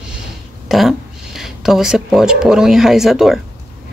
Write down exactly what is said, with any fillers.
tá? Então, você pode pôr um enraizador.